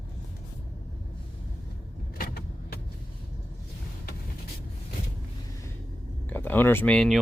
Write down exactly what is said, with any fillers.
Got the owner's manual.